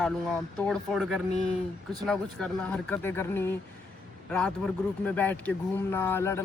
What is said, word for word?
डालूंगा, तोड़ फोड़ करनी, कुछ ना कुछ करना, हरकतें करनी, रात भर ग्रुप में बैठ के घूमना, लड़ना।